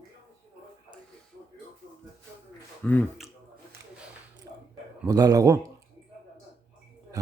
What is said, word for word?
음. 뭐 달라고?